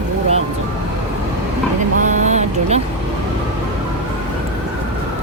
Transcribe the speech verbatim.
Mura. Ini mah, doon na.